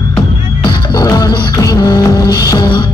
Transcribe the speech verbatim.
I wanna scream and shout.